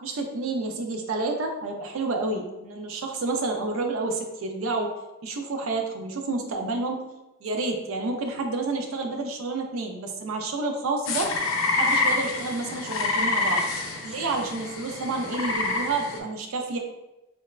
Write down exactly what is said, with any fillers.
مش في اتنين يا سيدي، لتلاتة هيبقى حلو قوي. ان الشخص مثلا او الراجل او الست يرجعوا يشوفوا حياتهم، يشوفوا مستقبلهم. يا ريت يعني ممكن حد مثلا يشتغل بدل الشغلانه اتنين، بس مع الشغل الخاص ده محدش يقدر يشتغل مثلا شغلانتين مع بعض. ليه؟ علشان الفلوس طبعا ايه اللي بيدوها بتبقى مش كافيه.